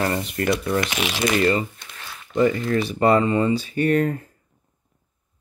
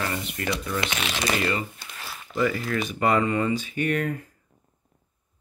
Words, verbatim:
kind of speed up the rest of the video. But here's the bottom ones here.